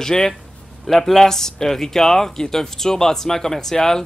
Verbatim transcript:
J'ai la place euh, Ricard, qui est un futur bâtiment commercial